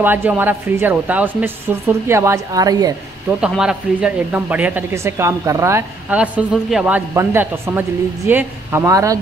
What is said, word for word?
बाद जो हमारा फ्रीजर होता है उसमें सुरसुर की आवाज़ आ रही है तो तो हमारा फ्रीजर एकदम बढ़िया तरीके से काम कर रहा है। अगर सुरसुर की आवाज़ बंद है तो समझ लीजिए हमारा